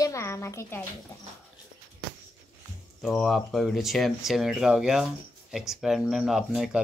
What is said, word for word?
तो आपका वीडियो छः छः मिनट का हो गया। एक्सपेरिमेंट आपने कर